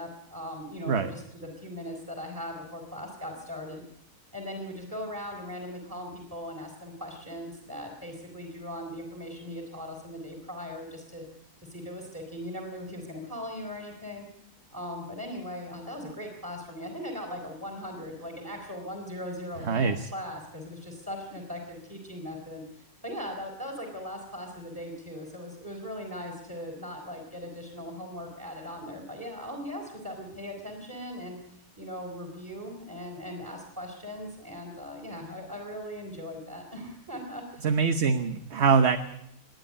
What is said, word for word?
um, you know, right. just the few minutes that I had before class got started. And then he would just go around and randomly call people and ask them questions that basically drew on the information he had taught us in the day prior, just to, to see if it was sticky. You never knew if he was going to call you or anything. Um, but anyway, uh, that was a great class for me. I think I got like a one hundred, like an actual one hundred nice. class, because it was just such an effective teaching method. But yeah, that, that was like the last class of the day too. So it was, it was really nice to not like get additional homework added on there. But yeah, all he asked was that we pay attention and, you know, review and, and ask questions. And uh, yeah, I, I really enjoyed that. It's amazing how that